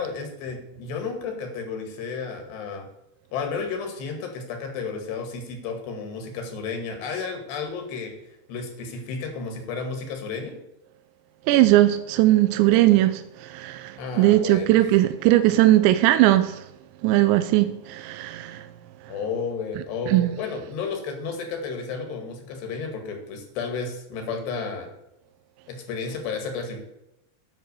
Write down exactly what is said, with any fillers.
Este, yo nunca categoricé a, a- o al menos yo no siento que está categorizado C C Top como música sureña. ¿Hay al- algo que lo especifica como si fuera música sureña? Ellos son sureños. De Ah, hecho, bueno. creo que, creo que son tejanos o algo así. O, de- o, bueno, no, los, ca- no sé categorizarlo como música sureña porque pues tal vez me falta experiencia para esa clase,